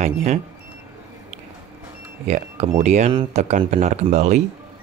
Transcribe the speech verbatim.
hanya. Ya, kemudian tekan benar kembali.